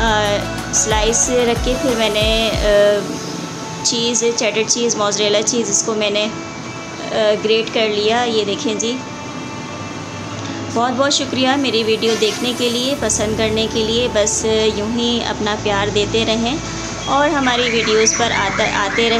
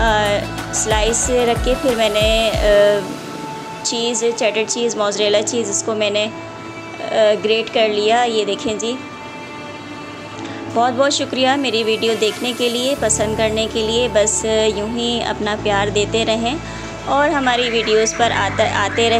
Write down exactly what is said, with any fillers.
Slice रखे, फिर मैंने चीज़ चेडर चीज़ मोज़रेला चीज़ इसको मैंने ग्रेट कर लिया। ये देखें जी। बहुत बहुत शुक्रिया मेरी वीडियो देखने के लिए, पसंद करने के लिए। बस यूं ही अपना प्यार देते रहें और हमारी वीडियोस पर आता आते रहें।